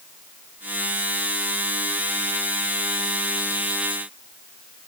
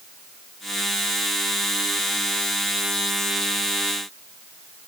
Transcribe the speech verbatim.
(no speech)